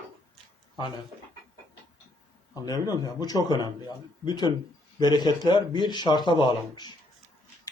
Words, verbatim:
Hani anlayabiliyor musun? Yani bu çok önemli. Yani bütün bereketler bir şarta bağlanmış.